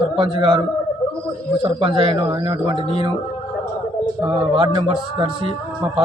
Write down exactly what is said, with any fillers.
సర్పంచ్ గారు ఉప సర్పంచ్ అయిన అయినటువంటి నేను వార్డు మెంబర్స్ కలిసి మా